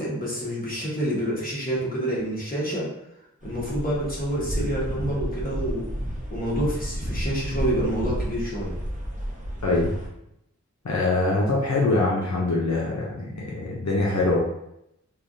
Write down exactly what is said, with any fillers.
بس مش بالشكل اللي بيبقى فيه شاشات وكده، لان الشاشه المفروض بقى بتصور السيريال نمبر وكده، وموضوع في, في الشاشه شويه بيبقى الموضوع كبير شويه. ايوه. آه طب حلو يا عم، الحمد لله يعني الدنيا حلوه.